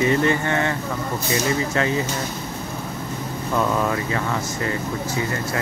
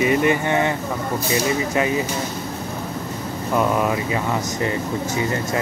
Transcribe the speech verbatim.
केले हैं, हमको केले भी चाहिए है और यहाँ से कुछ चीज़ें चाहिए।